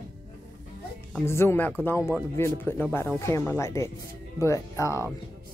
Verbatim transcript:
I'm zoom out because I don't want to really put nobody on camera like that. But um,